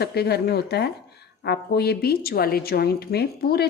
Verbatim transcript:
सबके घर में होता है। आपको ये बीच वाले जॉइंट में पूरे